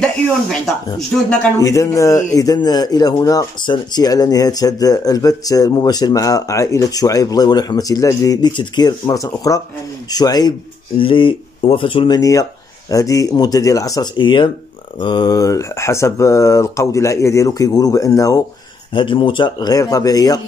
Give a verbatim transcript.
دائما بعدا جدودنا كانوا. اذا اذا الى هنا سناتي على نهايه هذا البث المباشر مع عائله شعيب الله يولي رحمه الله لتذكير مره اخرى. آمين. شعيب اللي وفاته المنيه هذه مده ديال عشرة ايام حسب القول ديال العائله ديالو كيقولوا بانه هذه الموتة غير طبيعيه.